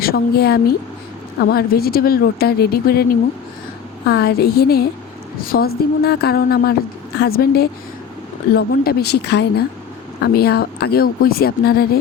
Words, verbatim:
সঙ্গে আমি আমার ভেজিটেবল রোলটা রেডি করে নিব। আর এখানে সস দিব না, কারণ আমার হাজব্যান্ডে লবণটা বেশি খায় না। আমি আগেও কইছি আপনারারে